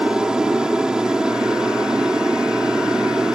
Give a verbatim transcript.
(no speech)